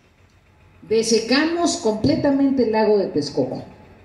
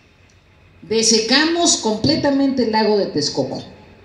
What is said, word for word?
Desecamos completamente el lago de Texcoco.